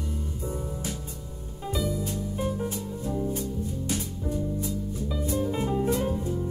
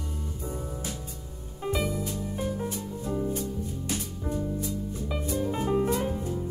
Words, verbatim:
(no speech)